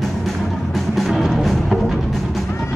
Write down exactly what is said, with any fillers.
(no speech)